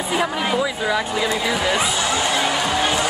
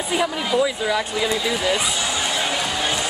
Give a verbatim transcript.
See how many boys are actually going to do this.